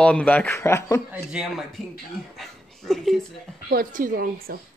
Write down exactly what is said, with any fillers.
in the background. I jammed my pinky. Really kiss it. Well, it's too long, so.